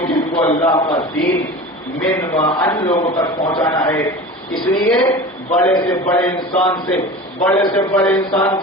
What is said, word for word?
जिनको अल्लाह का दीन मिन व अन्य लोगों तक पहुंचाना है। इसलिए बड़े से बड़े इंसान से बड़े से बड़े इंसान